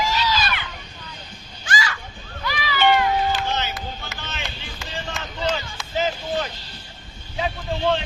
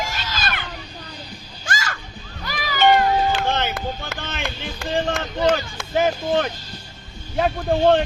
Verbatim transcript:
Попадай, попадай, не сила, точь, все точь. Як буде горе?